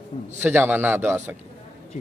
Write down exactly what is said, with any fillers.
सजावां ना दवा सके।